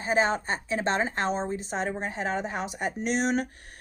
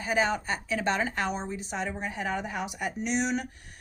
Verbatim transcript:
head out at, in about an hour. We decided we're gonna head out of the house at noon